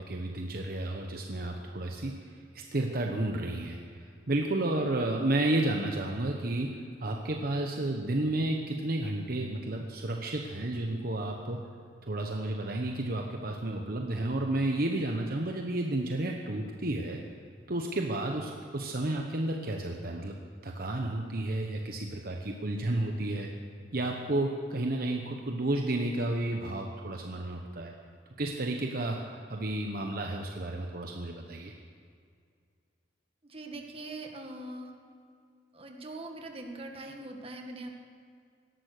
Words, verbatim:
के भी दिनचर्या और जिसमें आप थोड़ी-सी स्थिरता ढूँढ रही हैं। बिल्कुल और मैं ये जानना चाहूँगा कि आपके पास दिन में कितने घंटे मतलब सुरक्षित हैं जिनको आप थोड़ा-सा मुझे बताएँगी कि जो आपके पास में उपलब्ध हैं? और मैं ये भी जानना चाहूँगा जब ये दिनचर्या टूटती है, तो उसके बाद उस उस समय आपके अंदर क्या चलता है? मतलब थकान होती है या किसी प्रकार की उलझन होती है या आपको कहीं न कहीं खुद को दोष देने का भी भाव थोड़ा-सा मन में उठता है? तो किस तरीके का अभी मामला है उसके बारे में थोड़ा-सा मुझे बताइए? जी देखिए, अ अ, जो मेरा दिन का टाइम होता है, मैंने